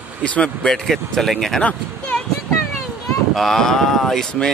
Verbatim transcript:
इसमें बैठ के चलेंगे, है ना? हाँ, इसमें